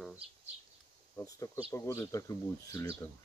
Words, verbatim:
Вот с такой погодой так и будет все лето.